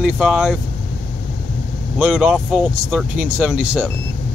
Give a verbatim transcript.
seventy-five. Load off volts thirteen seventy-seven.